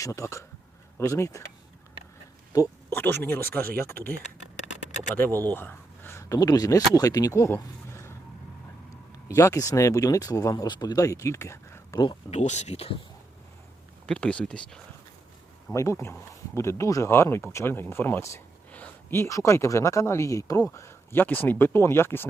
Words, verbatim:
так. Розумієте? То хто ж мені розкаже, як туди попаде волога? Тому, друзі, не слухайте нікого. Якісне будівництво вам розповідає тільки про досвід. Підписуйтесь. В майбутньому буде дуже гарної і повчальної інформації. І шукайте вже на каналі є про якісний бетон, якісний